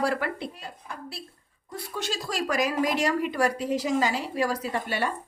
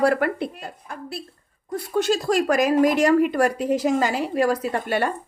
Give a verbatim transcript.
वर पण टिकतात. अगदी खुसखुशीत होईपर्यंत मीडियम हीटवरती हे शेंगदाणे व्यवस्थित आपल्याला